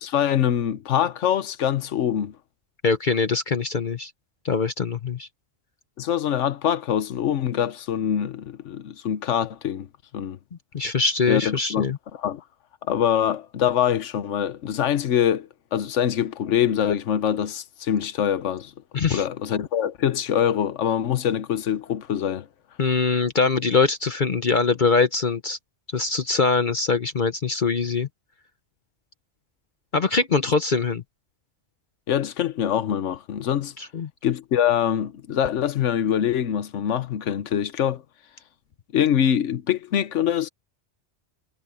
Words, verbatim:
Es war in einem Parkhaus ganz oben. Ja, okay, nee, das kenne ich dann nicht. Da war ich dann noch nicht. Es war so eine Art Parkhaus und oben gab es so ein, so ein Kartding. So ein, Ich verstehe, ja, ich das war, verstehe. aber da war ich schon, weil das einzige, also das einzige Problem, sage ich mal, war, dass es ziemlich teuer war. Oder was heißt teuer? vierzig Euro, aber man muss ja eine größere Gruppe sein. Hm, da immer die Leute zu finden, die alle bereit sind, das zu zahlen, ist, sage ich mal, jetzt nicht so easy. Aber kriegt man trotzdem hin. Ja, das könnten wir auch mal machen. Sonst Schon. gibt's ja, sa- lass mich mal überlegen, was man machen könnte. Ich glaube, irgendwie ein Picknick oder so.